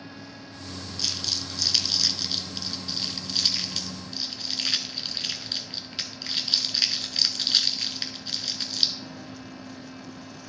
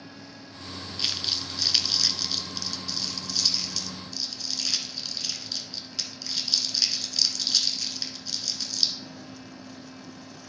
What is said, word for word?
(no speech)